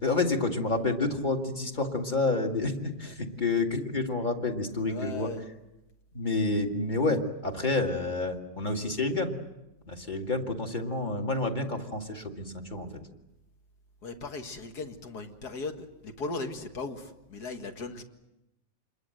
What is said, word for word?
En fait, c'est quand tu me rappelles deux, trois petites histoires comme ça euh, des- que, que, que je me rappelle, des stories que je vois. Ouais. Mais, mais ouais, après, euh, on a aussi Cyril Gann. On a Cyril Gann, potentiellement. euh, moi, j'aimerais bien qu'un Français chope une ceinture, en fait. Ouais, pareil, Cyril Gann, il tombe à une période. Les poids lourds, d'habitude, c'est pas ouf. Mais là, il a John